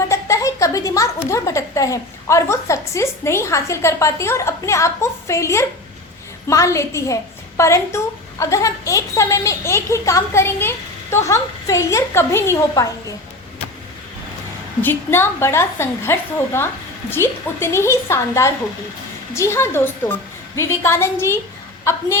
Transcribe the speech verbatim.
भटकता है, कभी दिमाग उधर भटकता है और वो सक्सेस नहीं हासिल कर पाती और अपने आप को फेलियर मान लेती है। परंतु अगर हम एक समय में एक ही काम करेंगे तो हम फेलियर कभी नहीं हो पाएंगे। जितना बड़ा संघर्ष होगा जीत उतनी ही शानदार होगी। जी हाँ दोस्तों, विवेकानंद जी अपने